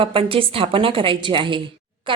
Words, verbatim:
बाप्पांची स्थापना करायची आहे.